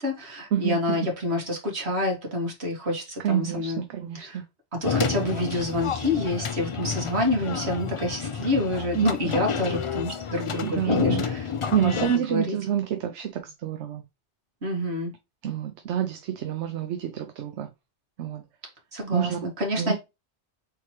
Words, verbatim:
и Мгм, она, я мгм. понимаю, что скучает, потому что ей хочется там со Конечно, мной. конечно. А тут хотя бы видеозвонки есть, и вот мы созваниваемся, она такая счастливая уже, ну и я тоже, потому что друг друга Да. видишь, Не, на можно самом деле поговорить. видеозвонки- это вообще так здорово. Мгм. Вот. Да, действительно, можно увидеть друг друга. Вот. Можно Согласна. вот, Конечно, м